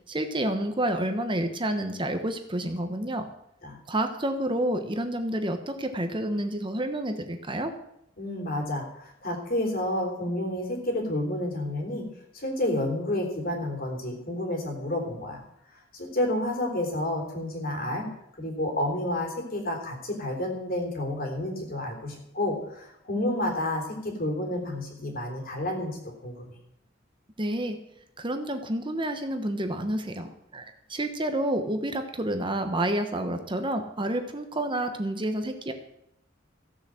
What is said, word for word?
실제 연구와 얼마나 일치하는지 알고 싶으신 거군요. 나. 과학적으로 이런 점들이 어떻게 밝혀졌는지 더 설명해 드릴까요? 음, 맞아. 다큐에서 공룡이 새끼를 돌보는 장면이 실제 연구에 기반한 건지 궁금해서 물어본 거야. 실제로 화석에서 둥지나 알, 그리고 어미와 새끼가 같이 발견된 경우가 있는지도 알고 싶고, 공룡마다 새끼 돌보는 방식이 많이 달랐는지도 궁금해. 네, 그런 점 궁금해하시는 분들 많으세요. 실제로 오비랍토르나 마이아사우라처럼 알을 품거나 둥지에서 새끼